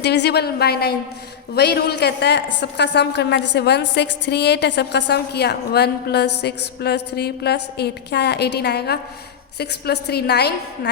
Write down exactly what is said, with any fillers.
Divisible by nine. वही rule कहता है सबका सम करना, जैसे वन सिक्स थ्री एट है, सबका सम किया one plus six plus three plus eight, क्या आया एटीन आएगा। Six plus three nine,